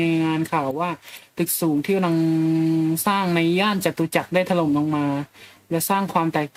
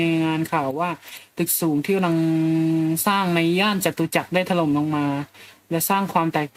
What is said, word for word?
งานข่าวว่าตึกสูงที่กำลังสร้างในย่านจตุจักรได้ถล่มลงมาและสร้างความแตก